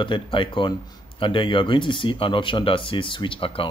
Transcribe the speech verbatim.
icon, and then you are going to see an option that says switch account.